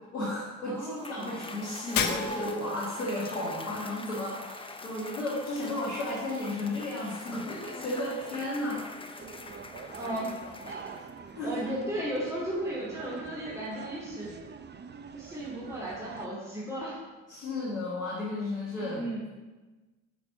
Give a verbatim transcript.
我我经常会出戏，我就觉得哇，四个丑话，你怎么怎么一个之前那么帅，现在演成这个样子？觉得天哪！哦，我觉得对，有时候就会有这种割裂感，就一时适应不过来，真好奇怪。是的，哇，这个真的是。嗯